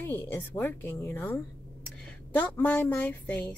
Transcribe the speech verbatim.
Hey, it's working, you know. Don't mind my face.